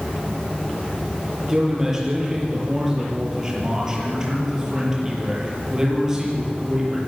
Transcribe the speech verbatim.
Gilgamesh dedicated the horns of the bull to Shamash and returned with his friend to Erech, where they were received with great